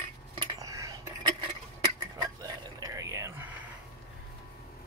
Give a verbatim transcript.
Drop that in there again.